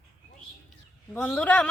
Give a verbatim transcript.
বন্ধুরা